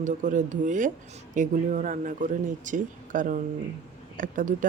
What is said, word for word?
সুন্দর করে ধুয়ে এগুলিও রান্না করে নিচ্ছি, কারণ একটা দুইটা